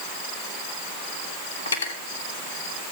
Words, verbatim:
(no speech)